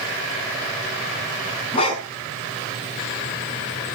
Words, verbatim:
(no speech)